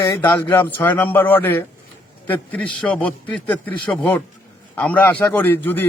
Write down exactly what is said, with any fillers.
এই দাসগ্রাম ছয় নম্বর ওয়ার্ডে তেত্রিশশো বত্রিশ তেত্রিশশো ভোট। আমরা আশা করি যদি